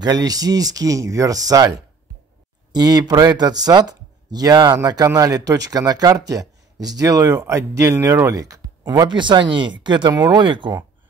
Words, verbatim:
Галисийский Версаль. И про этот сад я на канале «Точка на карте» сделаю отдельный ролик. В описании к этому ролику